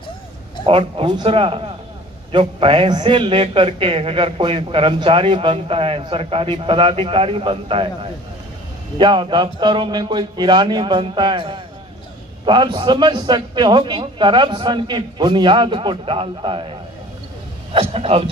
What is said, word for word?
और दूसरा, जो पैसे लेकर के अगर कोई कर्मचारी बनता है, सरकारी पदाधिकारी बनता है या दफ्तरों में कोई किरानी बनता है, तो आप समझ सकते हो कि करप्शन की बुनियाद को डालता है। अब